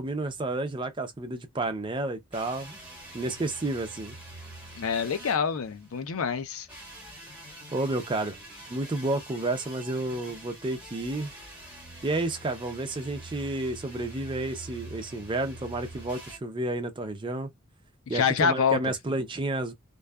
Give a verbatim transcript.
Comi no restaurante lá, aquelas comidas de panela e tal. Inesquecível, assim. É, legal, velho. Bom demais. Ô, meu caro, muito boa a conversa, mas eu vou ter que ir. E é isso, cara. Vamos ver se a gente sobrevive a esse, a esse inverno. Tomara que volte a chover aí na tua região. E já, aqui já volta. Que as minhas plantinhas